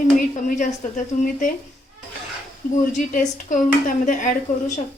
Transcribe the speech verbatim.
मीठ कमी जास्त तर तुम्ही ते बुर्जी टेस्ट करून त्यामध्ये ॲड करू शकता.